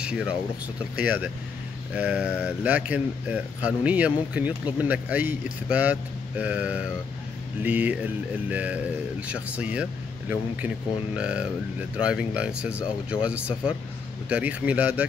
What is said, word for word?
التأشيرة أو رخصة القيادة، لكن قانونيا ممكن يطلب منك أي إثبات للشخصية اللي هو ممكن يكون الدرايفنج لايسنس أو جواز السفر وتاريخ ميلادك